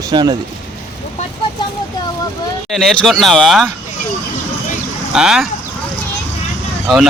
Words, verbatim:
కృష్ణానది నేర్చుకుంటున్నావా? అవునా?